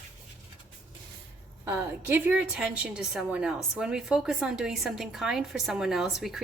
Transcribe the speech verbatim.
Uh, give your attention to someone else. When we focus on doing something kind for someone else, we create